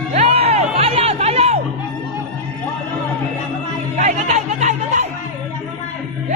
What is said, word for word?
Tayo, tayo! Kay, kay, kay, kay, kay!